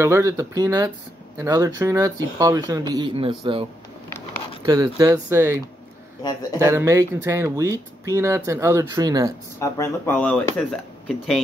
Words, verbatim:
allergic to peanuts and other tree nuts, you probably shouldn't be eating this though, because it does say it has, it that has, it may contain wheat, peanuts, and other tree nuts. Uh, Brent, look below. It says contain.